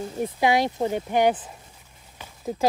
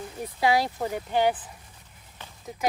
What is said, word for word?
It's time for the pest to take